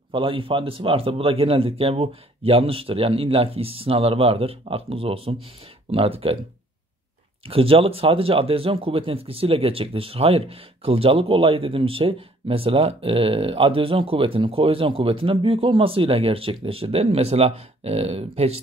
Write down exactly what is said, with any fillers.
falan ifadesi varsa bu da genellikle bu yanlıştır. Yani illaki istisnalar vardır. Aklınız olsun. Bunlara dikkat edin. Kılcalık sadece adezyon kuvvetinin etkisiyle gerçekleşir. Hayır. Kılcalık olayı dediğimiz şey mesela e, adezyon kuvvetinin, kohezyon kuvvetinin büyük olmasıyla gerçekleşir değil mi? Mesela e, peç